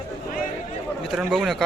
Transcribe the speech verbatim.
मित्रांनो बघू नका